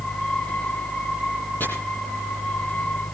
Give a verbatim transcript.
(no speech)